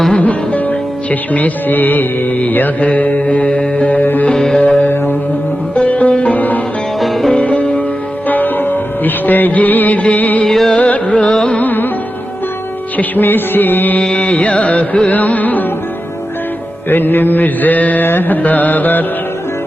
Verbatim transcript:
चश्मे से यह İşte gidiyorum çeşme siyahım, önümüze dağlar